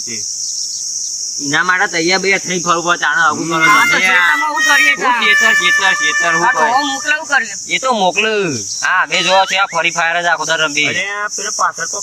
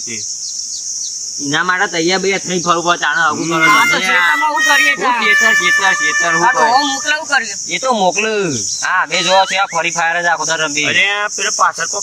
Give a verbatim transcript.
इना मारा तैयार भैया થઈ ફરવા ચાણો આગુ કરો ખેતરમાં હું કરીએ તા ખેતર ખેતર ખેતર હું કરે હું મોકલાવ કરીએ એ તો મોકલ હા બે જો છે આ ફરી ફાયર જ આખો દર રંબી અરે પેલા પાછળ